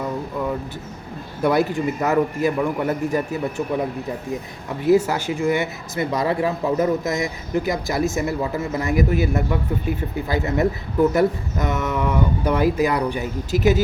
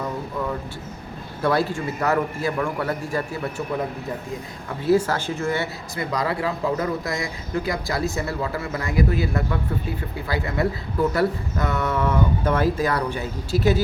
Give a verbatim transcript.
दवाई की जो मिकदार होती है बड़ों को अलग दी जाती है, बच्चों को अलग दी जाती है। अब ये साशे जो है इसमें बारह ग्राम पाउडर होता है जो कि आप चालीस एम एल वाटर में बनाएंगे तो ये लगभग पचास पचपन एम एल टोटल दवाई तैयार हो जाएगी। ठीक है जी।